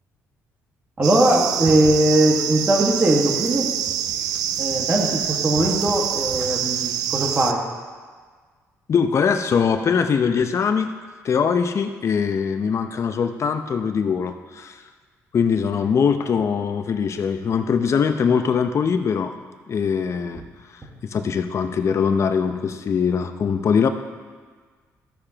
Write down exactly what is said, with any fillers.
Allora, eh, mi stavi dicendo, quindi eh, te in questo momento ehm, cosa fai? Dunque, adesso ho appena finito gli esami teorici e mi mancano soltanto due di volo. Quindi sono molto felice. Ho improvvisamente molto tempo libero e infatti cerco anche di arrotondare con questi, con un po' di lavoro.